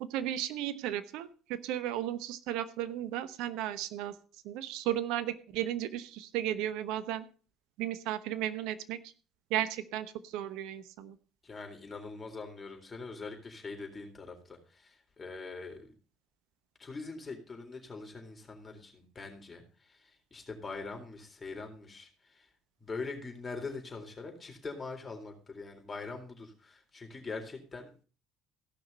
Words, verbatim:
Bu tabii işin iyi tarafı. Kötü ve olumsuz taraflarını da sen de aşinasındır. Sorunlar da gelince üst üste geliyor ve bazen bir misafiri memnun etmek gerçekten çok zorluyor insanı. Yani inanılmaz anlıyorum seni. Özellikle şey dediğin tarafta. Ee, Turizm sektöründe çalışan insanlar için bence işte bayrammış, seyranmış, böyle günlerde de çalışarak çifte maaş almaktır yani bayram budur. Çünkü gerçekten